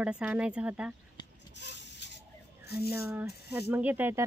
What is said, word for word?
थोडासा आणायचा होता आणि मग येता येता